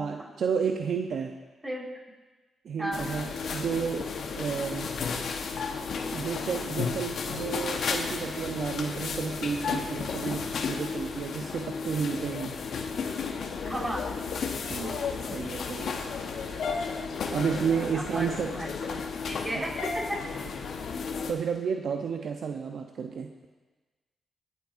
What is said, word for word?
हाँ, चलो एक हिंट है। फिर हिंट हाँ है जो अ, जो चल जो चल जो चलती रहती है बाद में कभी कभी तेज चलती है कभी धीरे चलती है जिससे पत्ते हिलते हैं। हवा। अब इसमें इसका आंसर अच्छा ठीक है। तो फिर अब ये बताओ तुम्हें कैसा लगा बात करके।